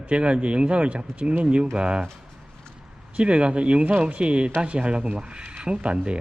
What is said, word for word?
제가 이제 영상을 자꾸 찍는 이유가 집에 가서 이 영상 없이 다시 하려고 막 아무것도 안 돼요.